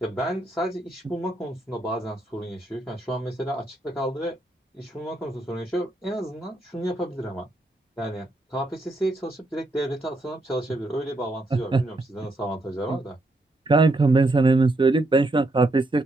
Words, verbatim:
Ya ben sadece iş bulma konusunda bazen sorun yaşıyorum. Yani şu an mesela açıkta kaldı ve iş bulma konusunda sorun yaşıyor. En azından şunu yapabilir ama. Yani K P S S'ye çalışıp direkt devlete atanıp çalışabilir. Öyle bir avantajı var. Bilmiyorum sizde nasıl avantajlar var da. Kanka ben sana hemen söyleyeyim. Ben şu an K P S S